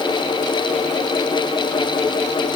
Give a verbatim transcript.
(no speech)